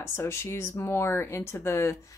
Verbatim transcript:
So she's more into the